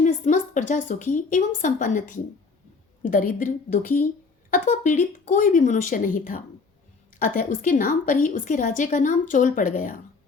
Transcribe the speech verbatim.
અને સમસ્ત પ્રજા સુખી एवं संपन्न थी। दरिद्र, दुखी अथवा पीड़ित कोई भी मनुष्य नहीं था। अतः उसके नाम पर ही उसके राज्य का नाम चोल पड़ गया।